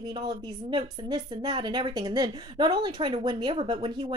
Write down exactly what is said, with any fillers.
me all of these notes and this and that and everything. And then not only trying to win me over, but when he went